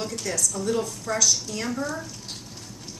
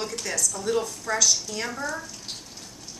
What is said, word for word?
Look at this, a little fresh amber.